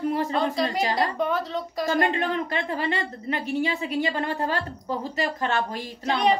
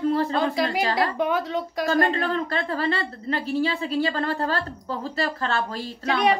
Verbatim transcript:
और कमेंट बहुत लोग कमेंट लोगन करत हवा ना ना गिनिया से गिनिया बनवत हवा तो बहुत खराब होई इतना।